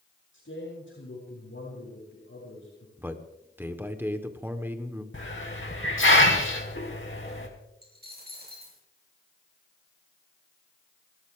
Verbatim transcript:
But day by day the poor maiden grew.